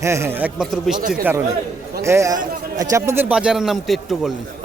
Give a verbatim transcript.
হ্যাঁ হ্যাঁ একমাত্র বৃষ্টির কারণে। আচ্ছা আপনাদের বাজারের নামটা একটু বলুন।